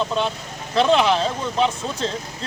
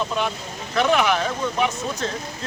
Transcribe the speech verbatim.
अपराध कर रहा है वो एक बार सोचे कि